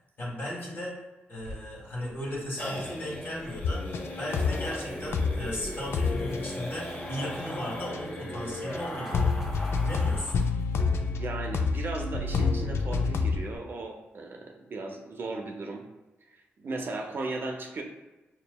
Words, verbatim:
Ya belki de e, hani öyle tesadüfi denk gelmiyor da belki de gerçekten e, scout ekibinin içinde bir yakını var da onun potansiyeli olur. Ne diyorsun? Yani biraz da işin içine torpil giriyor. O e, biraz zor bir durum. Mesela Konya'dan çıkıyor.